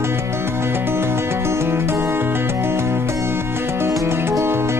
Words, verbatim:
(no speech)